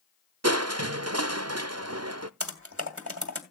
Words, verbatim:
(no speech)